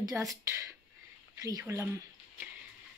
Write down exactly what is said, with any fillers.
Just free হলাম।